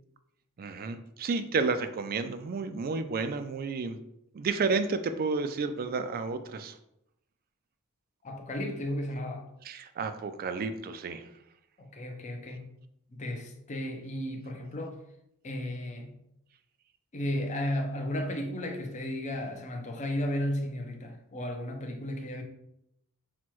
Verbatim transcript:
Ujú. Sí, te la recomiendo. Muy, muy buena, muy diferente, te puedo decir, ¿verdad? A otras. Apocalipto, dijo que se llamaba. Apocalipto, sí. Ok, ok, ok. De este, y por ejemplo, eh, eh, a- ¿alguna película que usted diga se me antoja ir a ver al cine ahorita? O alguna película que haya visto.